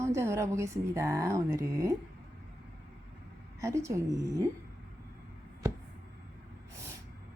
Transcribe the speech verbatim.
혼자 놀아보겠습니다. 오늘은 하루 종일